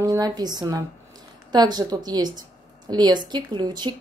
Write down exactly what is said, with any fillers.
не написано. Также тут есть лески, ключик,